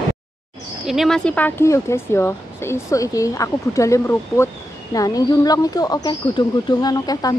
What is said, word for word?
Ini masih pagi ya guys ya. Seisuk iki aku budale meruput. Nah ning Yunlong itu oke godhong-godhongan, oke